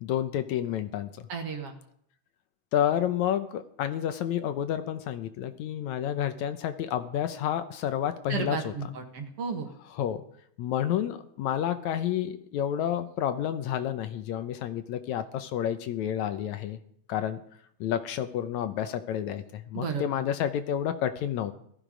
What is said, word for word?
दोन ते तीन मिनिटांचं. अरे वाह! तर मग आणि जसं मी अगोदर पण सांगितलं, की माझ्या घरच्यांसाठी अभ्यास हा सर्वात पहिलाच सर्वात होता. इम्पोर्टंट. हो, हो. हो. म्हणून मला काही एवढं प्रॉब्लेम झालं नाही, जेव्हा मी सांगितलं, की आता सोडायची वेळ आली आहे. कारण लक्ष पूर्ण अभ्यासाकडे द्यायचं आहे. मग ते बरोबर. माझ्यासाठी तेवढं कठीण नव्हतं.